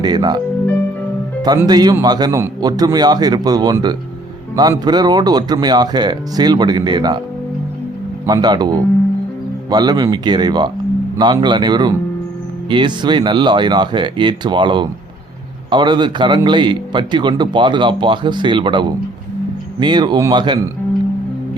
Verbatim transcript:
தந்தையும் மகனும் ஒற்றுமையாக இருப்பது போன்று நான் பிறரோடு ஒற்றுமையாக செயல்படுகின்றேனா? மன்றாடுவோம். வல்லமை மிக்க இறைவா, நாங்கள் அனைவரும் இயேசுவை நல்ல ஆயனாக ஏற்று வாழவும், அவரது கரங்களை பற்றி கொண்டு பாதுகாப்பாக செயல்படவும், நீர் உம் மகன்